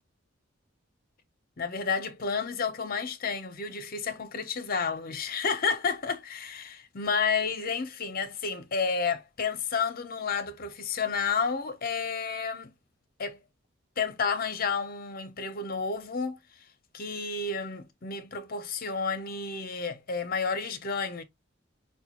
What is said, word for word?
Na verdade, planos é o que eu mais tenho, viu? Difícil é concretizá-los. Mas, enfim, assim, é, pensando no lado profissional, é, é tentar arranjar um emprego novo que me proporcione, é, maiores ganhos.